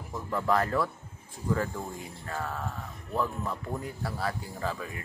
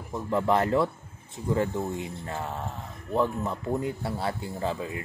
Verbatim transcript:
Pagbabalot, siguraduhin na huwag mapunit ang ating rubber